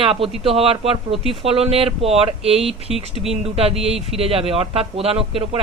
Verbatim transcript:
আপতিত হওয়ার পর প্রতিফলনের পর এই ফিক্সড বিন্দুটা দিয়েই ফিরে যাবে, অর্থাৎ প্রধান অক্ষের ওপর